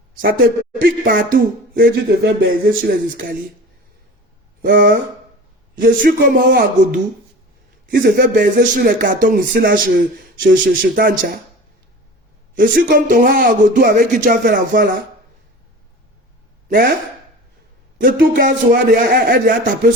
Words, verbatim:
Ça te pique partout et tu te fais baiser sur les escaliers. Hein? Je suis comme un Agodou qui se fait baiser sur les cartons ici, là, chez, chez, chez, chez Tancha. Je suis comme ton Agodou avec qui tu as fait l'enfant, là. Hein? Que tout cas soit déjà tapé